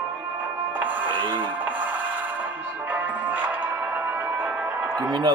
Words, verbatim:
Hey. Give me another.